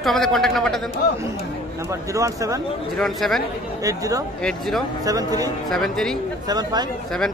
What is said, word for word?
আমাদের কন্ট্যাক্ট নাম্বারটা দেন তো। Number zero one seven zero one seven eight zero eight zero seven three seven three seven five seven